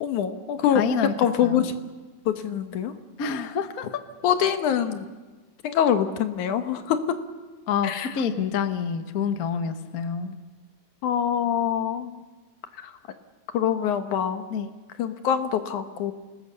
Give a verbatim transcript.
어머, 어 그거 약간 보고 다이나믹했어요. 싶어지는데요? 포디는 생각을 못 했네요. 아, 푸디 굉장히 좋은 경험이었어요. 어, 아, 그러면 막 네. 금광도 가고